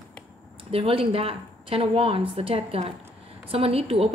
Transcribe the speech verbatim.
They're holding that. Ten of Wands, the death card. Someone need to open